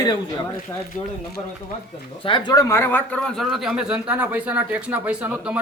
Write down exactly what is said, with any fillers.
રહેવું છે આપણે. સાહેબ જોડે નંબર હોય તો વાત કરી લો. સાહેબ જોડે મારે વાત કરવાની જરૂર નથી. અમે જનતાના પૈસાના ટેક્સના પૈસાનો તમારે